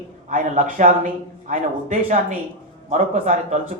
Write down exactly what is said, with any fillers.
ఆయన లక్ష్యాన్ని ఆయన ఉద్దేశాన్ని మరొకసారి తలుచుకు